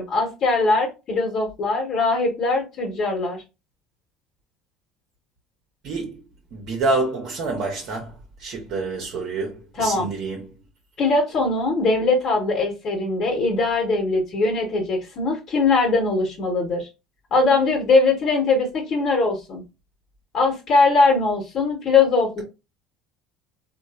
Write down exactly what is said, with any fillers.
Askerler, filozoflar, rahipler, tüccarlar. Bir bir daha okusana baştan şıkları ve soruyu. Bir Tamam. sindireyim. Platon'un Devlet adlı eserinde ideal devleti yönetecek sınıf kimlerden oluşmalıdır? Adam diyor ki devletin en tepesinde kimler olsun? Askerler mi olsun, filozoflar